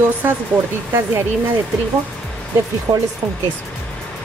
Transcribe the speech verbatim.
gorditas de harina de trigo de frijoles con queso.